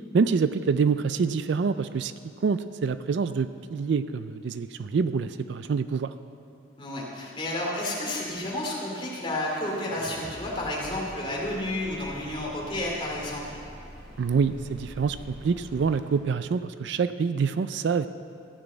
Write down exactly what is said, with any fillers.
Même s'ils appliquent la démocratie différemment, parce que ce qui compte, c'est la présence de piliers comme des élections libres ou la séparation des pouvoirs. Ouais. Mais alors, est-ce que ces différences compliquent la coopération? Tu vois, par exemple, à l'ONU ou dans l'Union européenne, par exemple? Oui, ces différences compliquent souvent la coopération parce que chaque pays défend sa